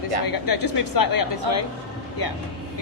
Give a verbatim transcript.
This yeah. way. No, just move slightly up this oh. way. Yeah.